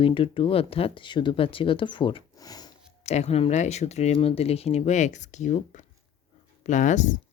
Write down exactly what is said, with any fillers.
Into two অর্থাৎ শুধু পাচ্ছি কত ফোর। তো এখন আমরা সূত্রের মধ্যে লিখে নিব এক্স কিউব প্লাস